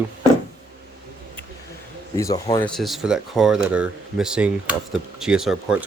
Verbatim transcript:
These are harnesses for that car that are missing off the G S R parts